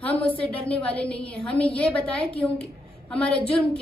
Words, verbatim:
हम उससे डरने वाले नहीं है। हमें ये बताए कि हम हमारा जुर्म